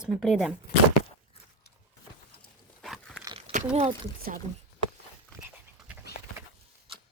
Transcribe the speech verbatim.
Ми прийдемо. Ми от тут сядемо.